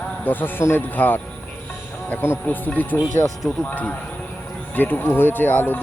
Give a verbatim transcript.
দশাশ্বমেধ ঘাট এখনো প্রস্তুতি চলছে, আজ চতুর্থী, যেটুকু হয়েছে আলো